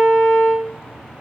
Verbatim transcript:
(no speech)